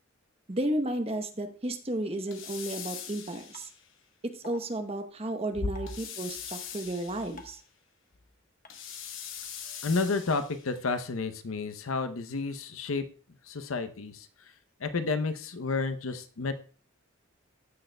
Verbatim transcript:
They remind us that history isn't only about empires, it's also about how ordinary people structure their lives. Another topic that fascinates me is how disease shaped societies. Epidemics weren't just met-